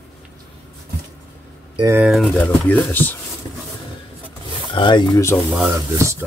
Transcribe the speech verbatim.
And that'll be this. I use a lot of this stuff.